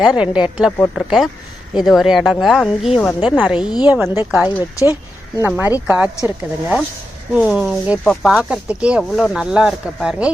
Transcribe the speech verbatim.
ரெண்டு இடத்துல போட்டிருக்கேன். இது ஒரு இடங்க. அங்கேயும் வந்து நிறைய வந்து காய் வச்சு இந்த மாதிரி காய்ச்சிருக்குதுங்க. இப்போ பார்க்குறதுக்கே எவ்வளோ நல்லா இருக்குது பாருங்கள்.